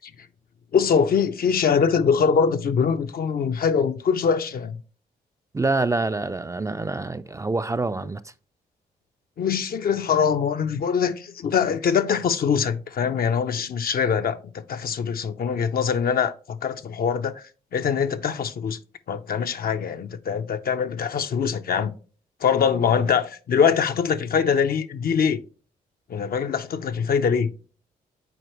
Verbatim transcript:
بص، هو في في شهادات ادخار برضه في البنوك بتكون حلوه وما بتكونش وحشه يعني. لا لا لا لا، انا انا هو حرام عامة. مش فكره حرام، وانا مش بقول لك انت انت ده بتحفظ فلوسك، فاهم يعني؟ هو مش مش ربا، لا انت بتحفظ فلوسك. من وجهه نظري ان انا فكرت في الحوار ده، لقيت ان انت بتحفظ فلوسك ما بتعملش حاجه يعني. انت انت بتعمل بتحفظ فلوسك يا عم. فرضا، ما هو انت دلوقتي حاطط لك الفايده ده ليه دي ليه؟ يعني الراجل ده حاطط لك الفايده ليه؟